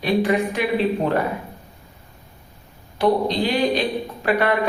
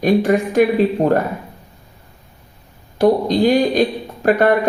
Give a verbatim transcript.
Interested भी पूरा है। तो ये एक प्रकार का